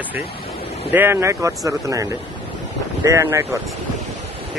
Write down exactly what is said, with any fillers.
Day and night works జరుగుతున్నాయండి. Day and night works